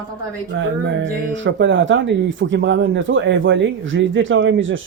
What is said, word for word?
Avec ben, eux, ben, je ne fais pas d'entendre, il faut qu'ils me ramènent le tour. Elle est volée. Je l'ai déclaré mes excuses.